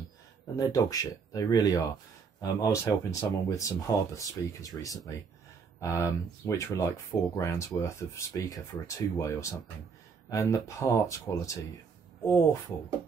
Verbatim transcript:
and they're dog shit. They really are. Um, I was helping someone with some Harbeth speakers recently, um, which were like four grand's worth of speaker for a two-way or something, and the parts quality, awful,